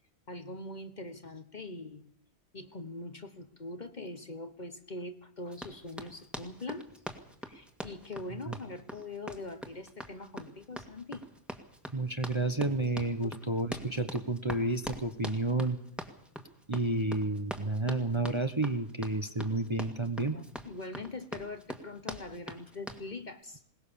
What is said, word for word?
algo muy interesante y, y con mucho futuro. Te deseo pues que todos sus sueños se cumplan y que bueno, haber podido debatir este tema contigo, Santi. Muchas gracias, me gustó escuchar tu punto de vista, tu opinión y nada, un abrazo y que estés muy bien también. Igualmente espero verte pronto en las grandes ligas.